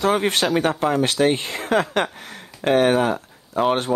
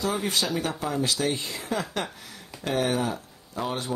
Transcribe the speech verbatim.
I don't know if you've set me that by mistake. uh, that, I just